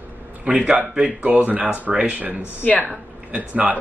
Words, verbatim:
when you've got big goals and aspirations, yeah, it's not